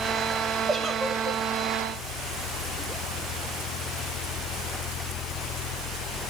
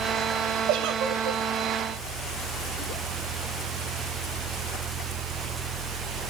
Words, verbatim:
(no speech)